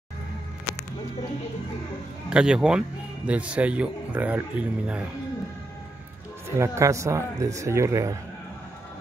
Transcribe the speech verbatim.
Callejón del Sello Real iluminado. Esta es la casa del sello real.